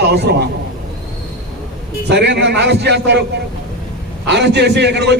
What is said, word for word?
అవసరమా? సరే నన్ను అరెస్ట్ చేస్తారు, అరెస్ట్ చేసి ఎక్కడికి